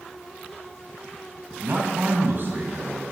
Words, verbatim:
Not harmlessly.